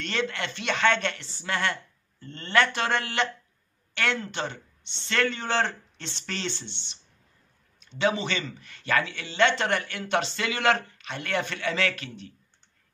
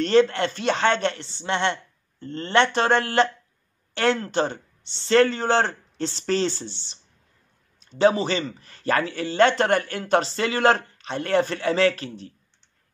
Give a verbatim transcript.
بيبقى في حاجة اسمها lateral intercellular spaces. ده مهم، يعني اللاترال انترسيلولر هنلاقيها في الاماكن دي،